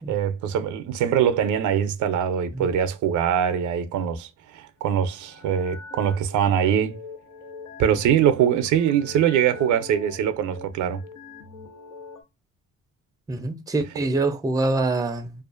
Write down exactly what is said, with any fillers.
eh, pues em, siempre lo tenían ahí instalado y podrías jugar y ahí con los, con los, eh, con los que estaban ahí. Pero sí, lo jugué, sí, sí lo llegué a jugar, sí, sí lo conozco, claro. Ujú. Sí, yo jugaba.